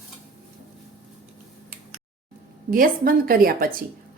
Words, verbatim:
gas બંધ કર્યા પછી